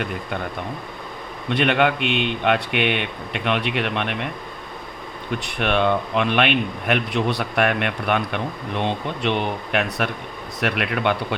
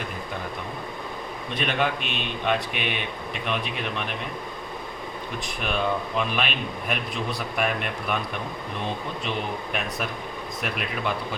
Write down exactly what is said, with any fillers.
देखता रहता हूँ। मुझे लगा कि आज के टेक्नोलॉजी के ज़माने में कुछ ऑनलाइन हेल्प जो हो सकता है मैं प्रदान करूँ लोगों को, जो कैंसर से रिलेटेड बातों को